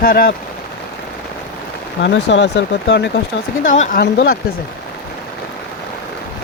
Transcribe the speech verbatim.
খারাপ, মানুষ চলাচল করতে অনেক কষ্ট হচ্ছে, কিন্তু আমার আনন্দ লাগতেছে।